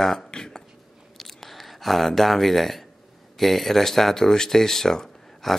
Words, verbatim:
a, a Davide, che era stato lui stesso a